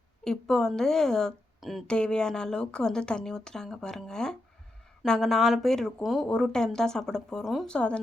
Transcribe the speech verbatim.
இப்போ வந்து ம் தேவையான அளவுக்கு வந்து தண்ணி ஊத்துறாங்க பாருங்க. நாங்க நாலு பேர் இருக்கோம். ஒரு டைம் தான் சாப்பிட போறோம். ஸோ, அதனால